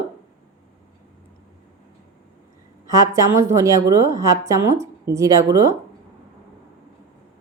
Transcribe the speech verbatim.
half চামচ ধনিয়া গুঁড়ো, হাফ চামচ জিরা গুঁড়ো,